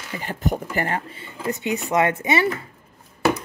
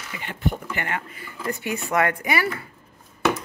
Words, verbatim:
I gotta pull the pin out. This piece slides in,